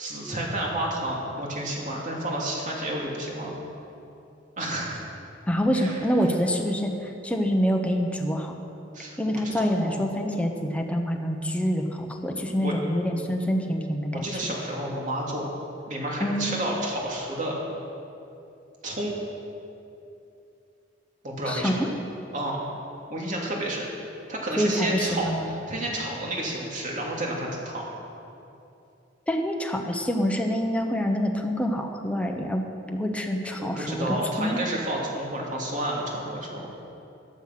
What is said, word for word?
紫菜蛋花汤我挺喜欢的，但是放到西餐节我就不喜欢了。啊？为什么？那我觉得是不是是不是没有给你煮好？因为它照理来说，番茄紫菜蛋花汤巨好喝，就是那种有我点酸酸甜甜的感觉。我记得小时候我妈做，里面还能吃嗯，到炒熟的葱，我不知道为什么好，啊、我印象特别深。她可能是所以才会喜欢先炒，吗？她先炒的那个西红柿，然后再拿它煮汤。但是你炒了西红柿，那应该会让那个汤更好喝而已，而不会吃炒我不知熟的道，她应该葱。是放葱或者放蒜啊，炒的时候。